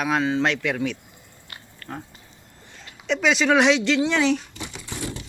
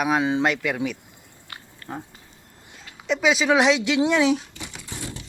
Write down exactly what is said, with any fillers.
kailangan may permit. Ha? Eh, personal hygiene yan eh.